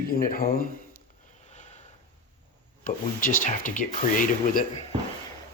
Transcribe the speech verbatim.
unit home, but we just have to get creative with it.